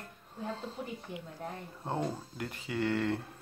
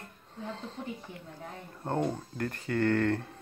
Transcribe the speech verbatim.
You have to put it here, Madai. Oh, did he...